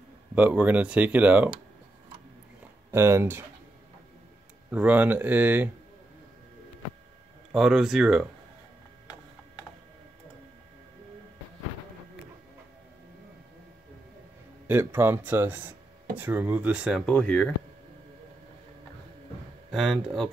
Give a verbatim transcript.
but we're going to take it out and run a auto zero. It prompts us to remove the sample here, and I'll